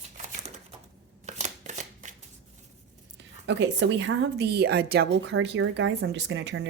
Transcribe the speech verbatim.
Okay, so we have the uh, Devil card here, guys. I'm just going to turn